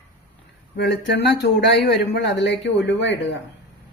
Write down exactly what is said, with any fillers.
വെളിച്ചെണ്ണ ചൂടായി വരുമ്പോൾ അതിലേക്ക് ഉലുവ ഇടുക.